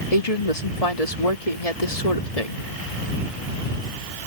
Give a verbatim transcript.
Adrian doesn't find us working at this sort of thing.